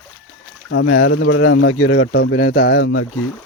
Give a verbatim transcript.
ആ മേലെ നിന്ന് ഇവിടെ നന്നാക്കി ഒരു ഘട്ടം, പിന്നെ താഴെ നന്നാക്കി.